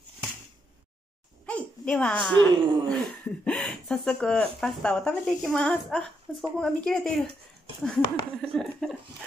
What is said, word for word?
い、では早速パスタを食べていきます。あ、息子くんが見切れている